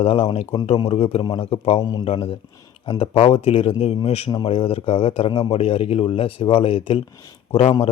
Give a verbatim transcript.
அதனால் அவனை கொன்ற முருகப்பெருமானுக்கு பாவம் உண்டானது. அந்த பாவத்திலிருந்து விமோசனம் அடைவதற்காக தரங்கம்பாடி அருகில் உள்ள சிவாலயத்தில் குராமர